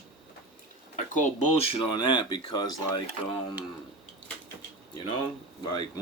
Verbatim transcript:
I call bullshit on that because, like, um, you know, like.